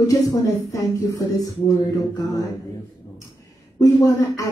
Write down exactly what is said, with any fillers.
We just want to thank you for this word, oh God. We want to